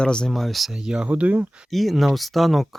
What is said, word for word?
Зараз займаюся ягодою. І наостанок